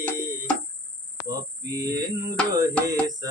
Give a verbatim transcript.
पपिए नु रहे